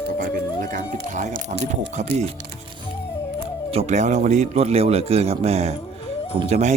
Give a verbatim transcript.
ต่อไปเป็นรายการปิดท้ายครับสามสิบหกครับพี่จบแล้วนะวันนี้รวดเร็วเหลือเกินครับแม่ผมจะไม่ให้